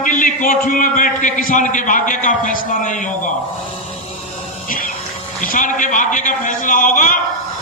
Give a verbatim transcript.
दिल्ली कोठियों में बैठ के किसान के भाग्य का फैसला नहीं होगा। किसान के भाग्य का फैसला होगा